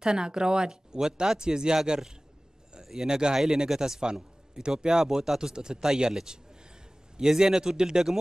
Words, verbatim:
ተናግረዋል። ወጣት የዚህ ሀገር የነገ ኃይል የነገ ተስፋ ነው። ኢትዮጵያ በወጣት ውስጥ ትታያለች። የዚህ አይነቱ ድል ደግሞ